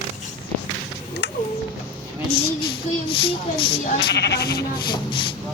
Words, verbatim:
Pinigid ko yung chicken, kaya ang natin.